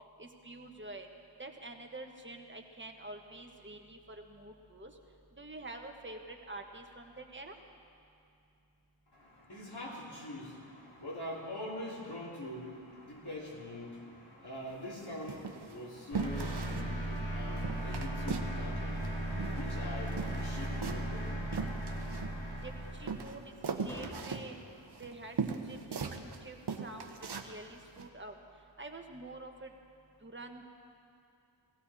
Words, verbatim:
is pure joy. That's another genre I can always really for a mood boost. Do you have a favorite artist from that era? It is hard to choose, but I've always drawn to Depeche Mode. Uh, this sound was so uh, which I appreciate. Depeche Mode is great. They, they had such a distinctive sound that really stood out. I was more of a Duran